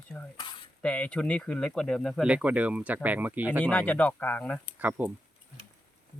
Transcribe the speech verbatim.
ใช่แต่ชุดนี้คือเล็กกว่าเดิมนะเพื่อนเล็กกว่าเดิมจากแปลงเมื่อกี้อันนี้น่าจะดอกกลางนะครับผม